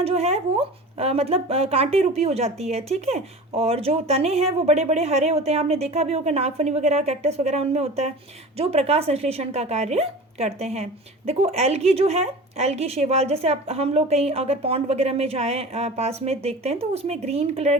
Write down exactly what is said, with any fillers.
जो है वो आ, मतलब कांटे रूपी हो जाती है, ठीक है। और जो तने हैं वो बड़े बड़े हरे होते हैं, आपने देखा भी होगा नागफनी वगैरह कैक्टस वगैरह उनमें होता है, जो प्रकाश संश्लेषण का कार्य करते हैं। देखो एल्गी जो है, एल्गी शैवाल, जैसे आप हम लोग कहीं अगर पॉन्ड वगैरह में जाएं पास में देखते हैं तो उसमें ग्रीन कलर